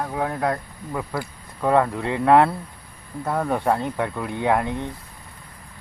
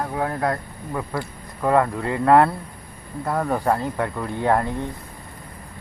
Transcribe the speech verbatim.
Kalau ini mlebet sekolah Durenan, entah untuk saat ini bar kuliah ini